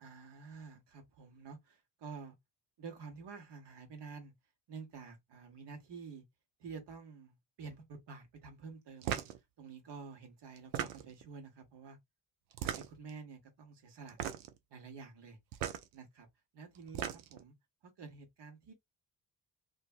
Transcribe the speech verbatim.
อาครับผมเนาะก็ด้วยความที่ว่าห่างหายไปนานเนื่องจากอ่ามีหน้าที่ที่จะต้องเปลี่ยนบทบาทไปทำเพิ่มเติมเนาะตรงนี้ก็เห็นใจแล้วก็เอาใจช่วยนะครับเพราะว่าปกติคุณแม่เนี่ยก็ต้องเสียสละหลายๆอย่างเลยนะครับแล้วทีนี้นะครับผมพอเกิดเหตุการณ์ที่